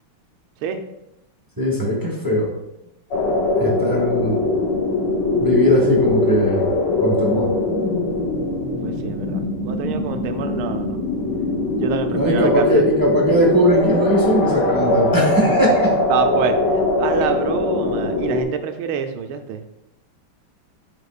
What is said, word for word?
¿Sí? Sí, sabes que es feo estar, vivir así como que con temor. Pues sí, es verdad. Cuatro años con temor, no, no, no. Yo también No, y prefiero la capaz que, y cárcel. capaz que descubren quién lo hizo y me sacan a matar. Ah, pues, a la broma. Y la gente prefiere eso, ya esté.